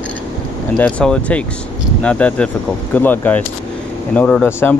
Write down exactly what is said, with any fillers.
And that's all it takes. Not that difficult. Good luck, guys. In order to assemble